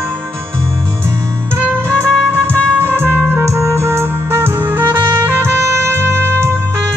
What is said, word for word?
(no speech)